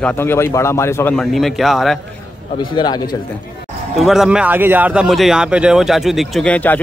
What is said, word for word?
दिखाता हूँ कि भाई बड़ा हमारे इस वक्त मंडी में क्या आ रहा है। अब इसी तरह आगे चलते हैं। तो बस अब मैं आगे जा रहा था, मुझे यहाँ पे जो है वो चाचू दिख चुके हैं। चाचू